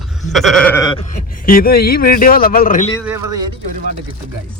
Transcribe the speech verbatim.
ഇത് ഈ വീഡിയോ നമ്മൾ റിലീസ് ചെയ്യുമ്പോൾ എനിക്ക് ഒരുപാട് കിട്ടും ഗൈസ്.